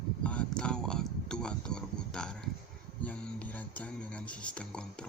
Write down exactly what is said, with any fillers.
atau aktuator putar yang dirancang dengan sistem kontrol